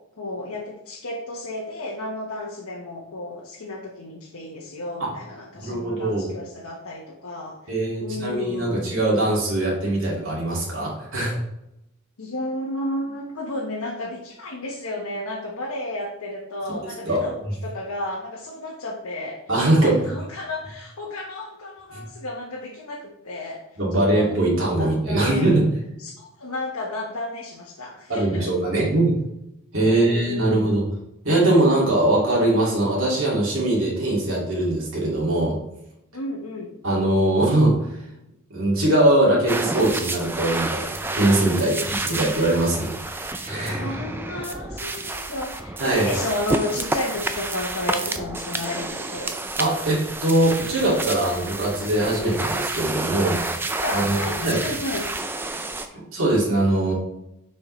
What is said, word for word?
こうやってチケット制で何のダンスでもこう好きな時に来ていいですよみたいあ、な、なんかなるほそんなダンス教ど。室があったりとか、えー、ちなみになんか違うダンスやってみたいとかありますか？いやー、多分ね、なんかできないんですよね。なんかバレエやってるそうと、なんか手のですか？動きとかが、なんかそうなっちゃって、あ、なんか他の、他の、他のダンスがなんかできなくって、バレエっぽい単語みたいな なんか、そう、なんかだ断念しました。あるんでしょうかね。へえ、なるほど。いや、でもなんかわかりますの。私、あの、趣味でテニスやってるんですけれども、うんうん。あの、うん違うラケットスポーツになると、テニスみたい、テニスみたいって言われますね。ああ、そうですか。え、テニはい。スはなんかちっちゃい時とかからやってたのかな、やってて。あ、えっと、中学からあの部活で始めたんですけれども、あの、はい。はいはい。そうですね、あの、